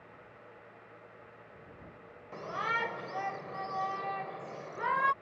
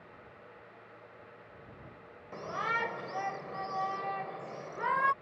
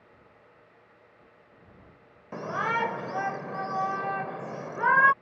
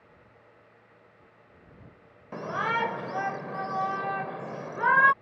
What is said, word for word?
(no speech)